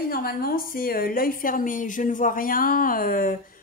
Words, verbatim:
Normalement, c'est euh, l'œil fermé, je ne vois rien. Euh,